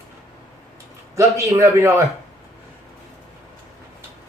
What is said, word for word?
เกือบอิ่มแล้วพี่น้อง